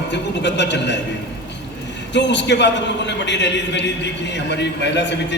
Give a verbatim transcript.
वो मुकदमा चल रहा है। तो उसके बाद हम लोगों ने बड़ी रैलीज वैलीज देखी, हमारी महिला समिति